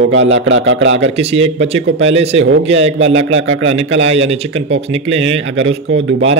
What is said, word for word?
होगा लकड़ा ककड़ा। अगर किसी एक बच्चे को पहले से हो गया, एक बार लकड़ा ककड़ा निकल आया यानी चिकन पॉक्स निकले हैं, अगर उसको दोबारा